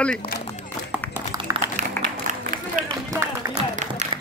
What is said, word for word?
Ali.